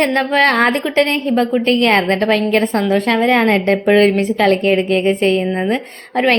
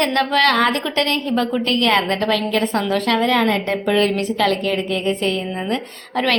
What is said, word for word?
എന്നപ്പോൾ ആദ്യക്കുട്ടനെ ഹിബക്കുട്ടിക്ക് ആയിരുന്നു കേട്ടോ ഭയങ്കര സന്തോഷം. അവരാണ് കേട്ടോ എപ്പോഴും ഒരുമിച്ച് കളിക്കുക എടുക്കുകയൊക്കെ ചെയ്യുന്നത്. അവർ